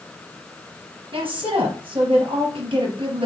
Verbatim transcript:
Now sit up so that all can get a good look.